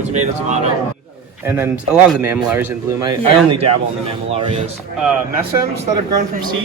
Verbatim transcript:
Tomato, tomato. And then a lot of the mammillarias in bloom. I, yeah. I only dabble in the mammillarias. Uh, messems that have grown from seed.